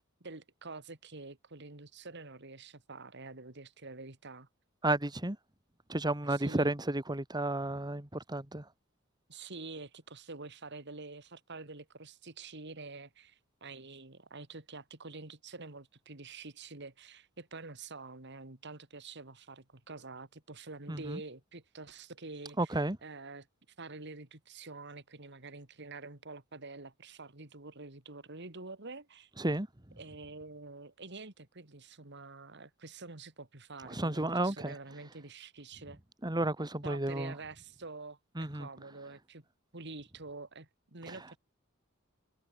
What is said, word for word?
delle cose che con l'induzione non riesci a fare, eh, devo dirti la verità. Ah, dici? Cioè c'è una Sì, differenza di qualità importante? sì, è tipo se vuoi fare delle, far fare delle crosticine ai, ai tuoi piatti con l'induzione è molto più difficile. E poi non so, a me ogni tanto piaceva fare qualcosa tipo Mh-mh. flambé piuttosto che Okay. eh, fare le riduzioni, quindi magari inclinare un po' la padella per far ridurre, ridurre, ridurre. Sì? E, e niente, quindi insomma, questo non si può più fare Sono con su ah, l'induzione, okay. è veramente difficile. Allora questo poi Però per il devo resto è mh-mh. comodo, è più pulito, è meno